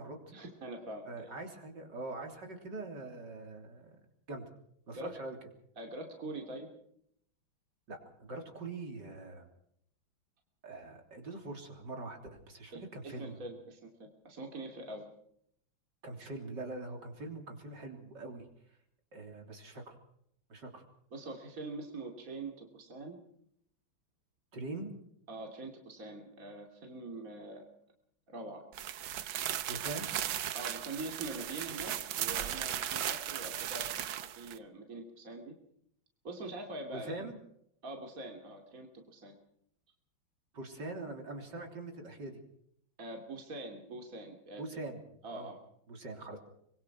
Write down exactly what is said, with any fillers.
عبط. انا فاهمك آه، ايوه. عايز حاجه اه عايز حاجه كده آه، جامده، ما اتفرجش عليها جربت قبل كده. آه، جربت كوري طيب؟ لا جربت كوري آه، آه، اديته فرصه مره واحده بس مش فاكر كان اسم فيلم. الفيلم اسم الفيلم بس ممكن يفرق قوي. كان فيلم لا لا لا هو كان فيلم، وكان فيلم حلو قوي. آه، بس مش فاكره مش فاكره. بص هو في فيلم اسمه ترين تو بوسان. ترين. اه ترين تو بوسان، آه فيلم آه روعة. بوسان. اه بوسان دي اسم المدينة هناك، وهم بيسافروا كده في مدينة بوسان دي. بص مش عارف هو هيبقى يعني. بوسان. اه بوسان، اه ترين تو بوسان. بورسان، انا انا مش سامع كلمه الاخيره دي. آه بوسان بوسان اه ت- بوسان اه اه اه بوسان خلاص.